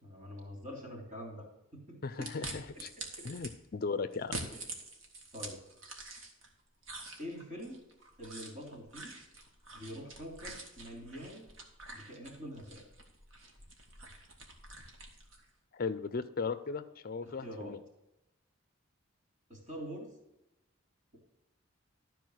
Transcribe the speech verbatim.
انا أنا ما بهزرش انا بالكلام ده. دورك يا عم. طيب، ايه الفيلم اللي البطل فيه بيروح كوكب مليان بكائنات لونها ازرق؟ حلو، دي اختيارات كده عشان هو في واحد في دماغي. اختيارات: ستار وورز،